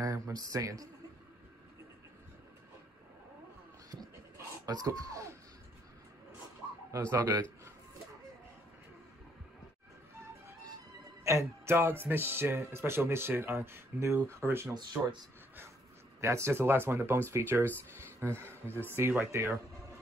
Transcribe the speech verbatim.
I'm just saying. Let's go. That's not good. And Dog's mission, a special mission on new original shorts. That's just the last one of the bonus features. Uh, you just see right there.